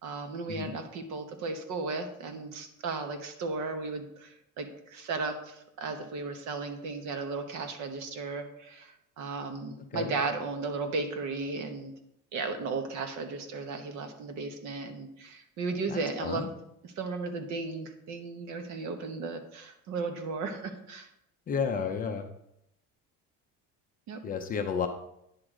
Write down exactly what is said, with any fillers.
um, and we had Mhm. enough people to play school with and, uh, like, store. We would, like, set up as if we were selling things. We had a little cash register. Um, my Okay. dad owned a little bakery and yeah, an old cash register that he left in the basement, and we would use That's it. I loved fun. I still remember the ding, ding every time you opened the little drawer. Yeah, yeah. Yep. Yeah, so you have a lot